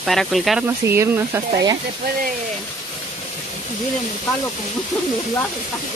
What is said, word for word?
para colgarnos y irnos hasta allá. Se puede subir en el palo con los lazos.